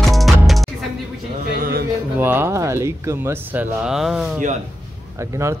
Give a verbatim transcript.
वालेकुम अस्सलाम। अगे नाल